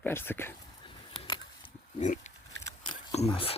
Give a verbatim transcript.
Персик. Він у нас